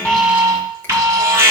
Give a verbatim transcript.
(no speech)